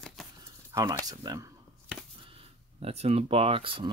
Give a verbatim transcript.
How nice of them. That's in the box.